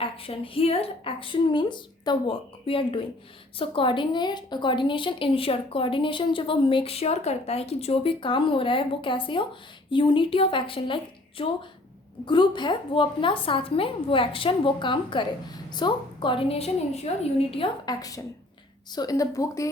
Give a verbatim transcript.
action. Here action means the work we are doing. So coordinate coordination ensure, coordination जो वो make sure करता है कि जो भी काम हो रहा है वो कैसे हो, unity of action, like जो ग्रुप है वो अपना साथ में वो एक्शन वो काम करे. So coordination ensure unity of action. So in the book they